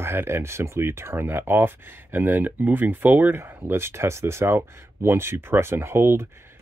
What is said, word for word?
Go ahead and simply turn that off. And then moving forward, let's test this out. Once you press and hold,